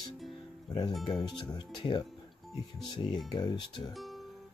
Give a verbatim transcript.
but as it goes to the tip, you can see it goes to